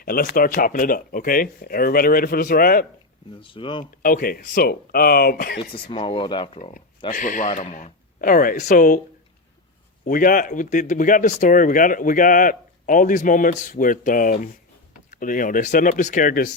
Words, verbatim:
and let's start chopping it up, okay? Everybody ready for this ride? Let's go. Okay, so um, it's a small world after all. That's what ride I'm on. All right, so we got we got the story. We got we got all these moments with um, you know, they're setting up this character,